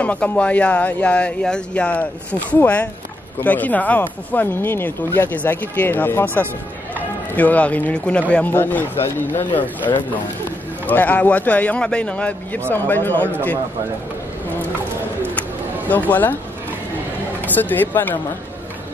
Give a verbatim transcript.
Makamwa ya ya ya ya fufu hein. Toki na awa fufu a minene to lia kezaki te na France ça. Yo la réunion kuna pe ambo. Nani zali nani ayaki na. Ah wato yanga bay na biyepsa mbay no luté. Donc voilà. Ça te est Panama.